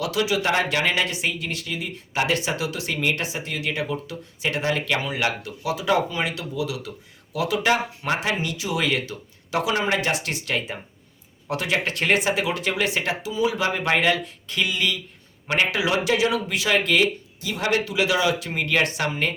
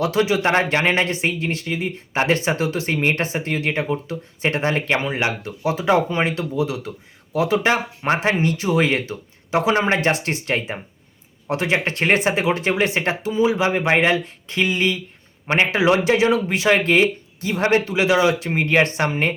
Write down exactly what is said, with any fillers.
অথচ তারা জানে না যে সেই জিনিসটা যদি তাদের সাথে হতো, সেই মেয়েটার সাথে যদি এটা করতো সেটা তাহলে কেমন লাগতো, কতটা অপমানিত বোধ হতো, কতটা মাথা নিচু হয়ে যেত। তখন আমরা জাস্টিস চাইতাম। অথচ একটা ছেলের সাথে ঘটেছে বলে সেটা তুমুলভাবে ভাইরাল, খিল্লি, মানে একটা লজ্জাজনক বিষয়কে কিভাবে তুলে ধরা হচ্ছে মিডিয়ার সামনে।